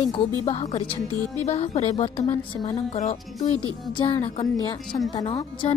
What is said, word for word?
विवाह करिसेंती। विवाह परे वर्तमान सेमानंकर दुईटी जाना कन्या संतान जन्म